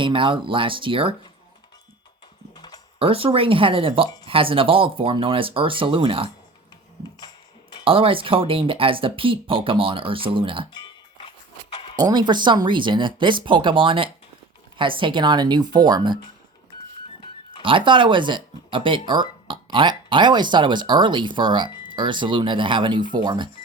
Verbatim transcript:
came out last year. Ursaring had an has an evolved form known as Ursaluna, otherwise codenamed as the Peat Pokemon Ursaluna. Only for some reason, this Pokemon has taken on a new form. I thought it was a, a bit... Er I, I always thought it was early for uh, Ursaluna to have a new form.